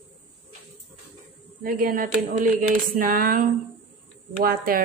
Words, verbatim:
Lagyan natin uli guys ng water.